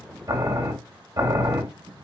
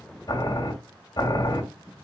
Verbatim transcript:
(no speech)